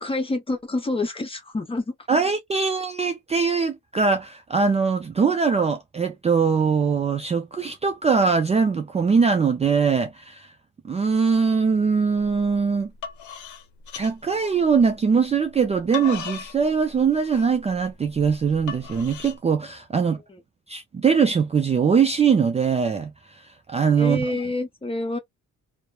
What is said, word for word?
会費高そうですけど。会費っていうか、あの、どうだろう。えっと、食費とか全部込みなので、うーん、高いような気もするけど、でも実際はそんなじゃないかなって気がするんですよね。結構、あの、うん。出る食事美味しいので、あの、ええ、それは。